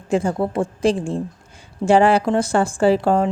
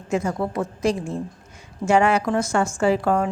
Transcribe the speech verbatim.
দেখতে থাকো প্রত্যেক দিন। যারা এখনও সাবস্ক্রাইব করনি